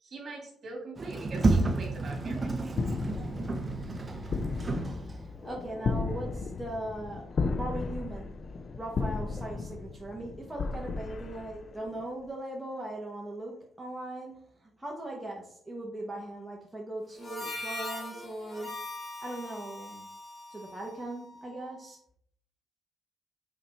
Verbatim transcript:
he might still complain because he complains about everything. Okay, now what's the Barry Newman Raphael size signature? I mean, if I look at a painting and I don't know the label, I don't want to look online, how do I guess it would be by him? Like if I go to Florence or, I don't know, to the Vatican, I guess?